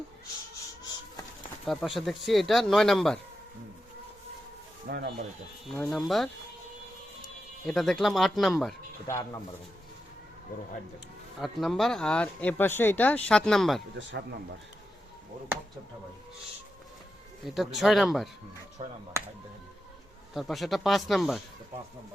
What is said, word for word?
তার পাশে দেখছি এটা নয় নাম্বার, নয় নাম্বার, এটা নয় নাম্বার। এটা দেখলাম আট নাম্বার, এটা আট নাম্বার, বড় হাইট আট নাম্বার। আর এই পাশে এটা সাত নাম্বার, এটা সাত নাম্বার, বড় কচ্ছপটা ভাই, এটা ছয় নাম্বার, ছয় নাম্বার হাইট দেখেন। তার পাশে এটা পাঁচ নাম্বার, পাঁচ নাম্বার।